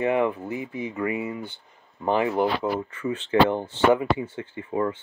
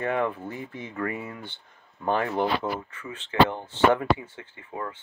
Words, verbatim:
We have Lee B. Green's My Loco True Scale seventeen sixty-four